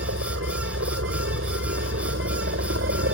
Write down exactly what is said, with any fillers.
(no speech)